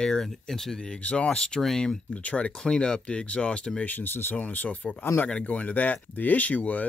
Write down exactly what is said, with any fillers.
air in, into the exhaust stream to try to clean up the exhaust emissions and so on and so forth. I'm not going to go into that. The issue was